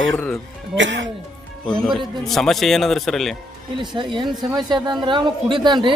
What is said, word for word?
ಅವ್ರ ಸಮಸ್ಯೆ ಏನದ್ರಿ ಸರ್ ಅಲ್ಲಿ ಇಲ್ಲಿ ಏನು ಸಮಸ್ಯೆ ಅದ ಅಂದ್ರೆ ಅವ ಕುಡಿತಾನ್ರಿ